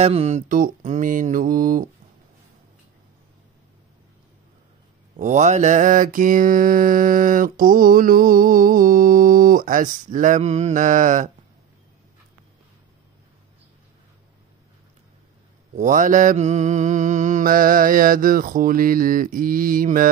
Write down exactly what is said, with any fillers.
lam tu'minu walakin qulu aslamna walamma yadkhulil iman